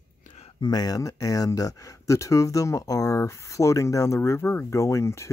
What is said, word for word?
man, and uh, the two of them are floating down the river going to